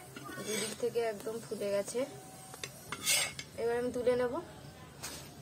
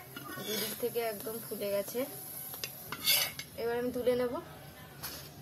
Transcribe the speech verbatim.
দুদিক থেকে একদম ফুলে গেছে। এবার আমি তুলে নেব।